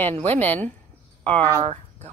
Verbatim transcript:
And women are... Go.